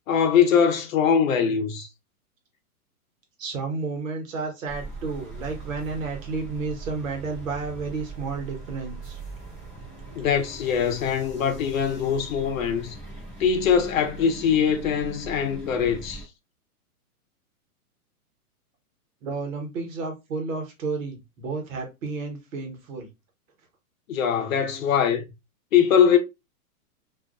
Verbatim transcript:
uh, which are strong values. Some moments are sad too, like when an athlete misses a medal by a very small difference. That's yes, and but even those moments teach us appreciation and courage. The Olympics are full of stories, both happy and painful. Yeah, that's why people